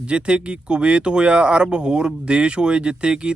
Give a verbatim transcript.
ਜਿੱਥੇ ਕਿ ਕੁਵੈਤ ਹੋਇਆ, ਅਰਬ ਹੋਰ ਦੇਸ਼ ਹੋਏ ਜਿੱਥੇ ਕਿ